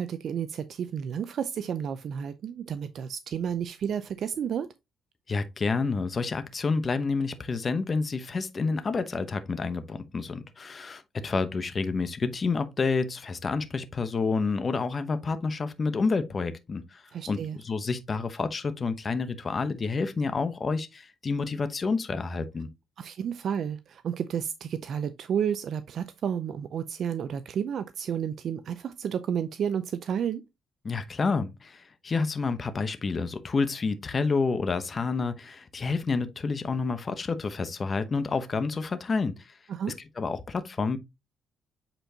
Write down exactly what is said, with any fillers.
Nachhaltige Initiativen langfristig am Laufen halten, damit das Thema nicht wieder vergessen wird? Ja, gerne. Solche Aktionen bleiben nämlich präsent, wenn sie fest in den Arbeitsalltag mit eingebunden sind. Etwa durch regelmäßige Team-Updates, feste Ansprechpersonen oder auch einfach Partnerschaften mit Umweltprojekten. Und Verstehe. so sichtbare Fortschritte und kleine Rituale, die helfen ja auch euch, die Motivation zu erhalten. Auf jeden Fall. Und gibt es digitale Tools oder Plattformen, um Ozean- oder Klimaaktionen im Team einfach zu dokumentieren und zu teilen? Ja, klar. Hier hast du mal ein paar Beispiele. So Tools wie Trello oder Asana, die helfen ja natürlich auch nochmal Fortschritte festzuhalten und Aufgaben zu verteilen. Es Aha. gibt aber auch Plattformen